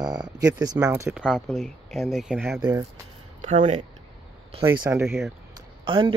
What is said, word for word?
uh, get this mounted properly and they can have their permanent place under here. Under